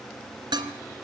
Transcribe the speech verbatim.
(no speech)